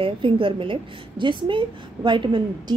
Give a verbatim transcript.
finger millet जिसमें vitamin D